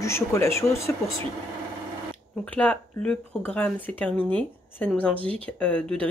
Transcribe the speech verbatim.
du chocolat chaud se poursuit. Donc là, le programme c'est terminé. Ça nous indique euh, de